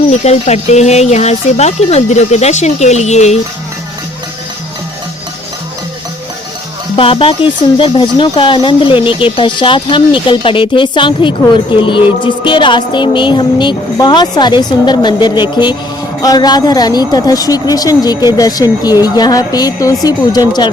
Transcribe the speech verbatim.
निकल पड़ते हैं यहाँ से बाकी मंदिरों के दर्शन के लिए। बाबा के सुंदर भजनों का आनंद लेने के पश्चात हम निकल पड़े थे सांखरी खोर के लिए, जिसके रास्ते में हमने बहुत सारे सुंदर मंदिर देखे और राधा रानी तथा श्री कृष्ण जी के दर्शन किए। यहाँ पे तुलसी पूजन चल